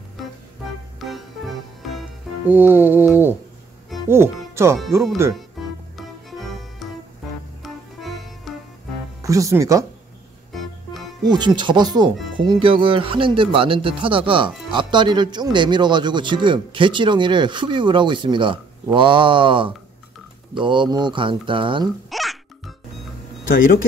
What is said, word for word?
오, 오, 오, 자, 여러분들 보셨습니까? 오, 지금 잡았어. 공격을 하는 듯 마는 듯 하다가 앞다리를 쭉 내밀어 가지고 지금 개찌렁이를 흡입을 하고 있습니다. 와, 너무 간단. 자, 이렇게